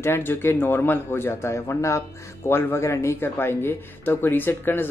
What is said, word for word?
Internet जो कि normal हो जाता है, वरना आप कॉल वगैरह नहीं कर पाएंगे। तो आपको रीसेट करना